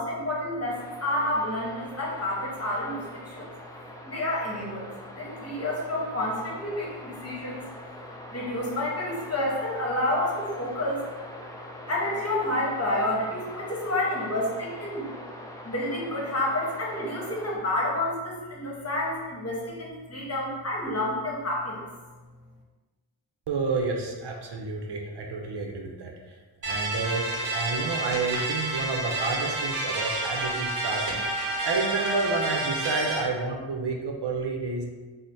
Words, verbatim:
Important lessons I have learned is that habits aren't restrictions, they are enablers. In three years from constantly making decisions, reduce mental stress, and allow us to focus energy on higher priorities, which is why investing in building good habits and reducing the bad ones is, in the sense, investing in freedom and long term happiness. Uh, yes, absolutely. I totally agree with that. And uh, uh, you know, I think one of the hardest things about habits is starting. I remember when I decided I want to wake up early days